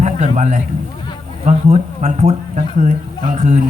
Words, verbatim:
ท่านเกิดวันอะไรวันพุธวันพุธกลางคืนกลางคืน